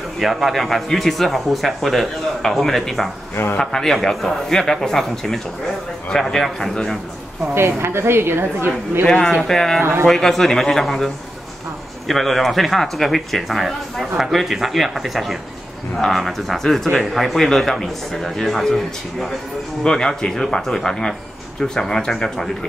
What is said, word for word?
也要大量盘，尤其是它后下或者呃后面的地方，嗯、它盘的要比较多，因为比较多是要从前面走，所以它就这样盘着这样子。对，盘着他就觉得他自己没有危险。对啊，对啊，过一个是你们就这样放着，一百多张嘛，所以你看它这个会卷上来，盘会卷上，因为它掉下去了。 啊，蛮正常，就是这个还不会勒到你死的，就是它是很轻的。不过你要解，就是把这尾巴另外就想办法这样这样抓就可以。